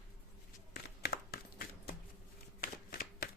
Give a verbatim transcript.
(no speech)